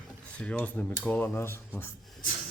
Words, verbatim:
Серйозний Микола наш.